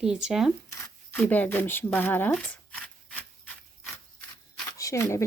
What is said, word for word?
ekleyeceğim. Biber demişim, baharat. Şöyle bir